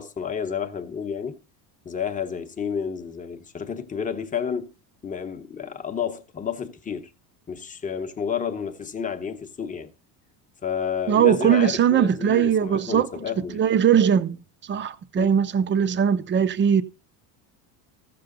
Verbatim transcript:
الصناعيه زي ما احنا بنقول يعني، زيها زي سيمنز، زي الشركات الكبيره دي فعلا م- اضافت اضافت كتير، مش مش مجرد منافسين عاديين في السوق يعني. اه، فالناس زي ما وكل عارف، سنة الناس دي بتلاقي سابقتنا بالظبط، وسابقاهم يعني. بتلاقي فيرجن، صح، بتلاقي مثلا كل سنة بتلاقي فيه